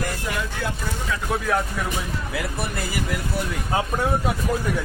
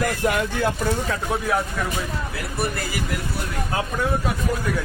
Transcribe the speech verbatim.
ਸਾਹਿਬ ਜੀ ਆਪਣੇ ਨੂੰ ਕੱਟ ਕੋ ਵੀ ਆਸ ਕਰੂ ਬਾਈ। ਬਿਲਕੁਲ ਨਹੀਂ ਜੀ, ਬਿਲਕੁਲ ਵੀ ਆਪਣੇ ਨੂੰ ਕੱਟ ਕੋ ਨਹੀਂ